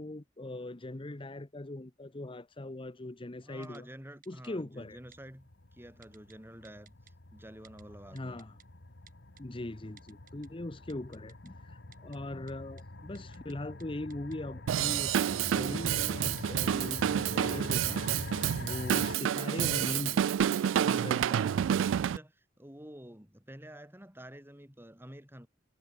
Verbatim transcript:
वो general Dyer का जो उनका जो हादसा हुआ, जो हाँ जेनेसाइड हाँ, हुआ, जनरल उसके हाँ ऊपर है। जेनोसाइड किया था जो जनरल डायर, जालियानवाला वाला बाग में। हाँ जी जी जी, तो ये उसके ऊपर है। और अ, बस फिलहाल तो यही मूवी अब अभी जरूर मैंने बस अ, वो देखा, वो सितारे ज़मीन पर, अगर आपने देखा हो। अच्छा, वो पहले आया था ना तारे जमी पर, आमिर खान।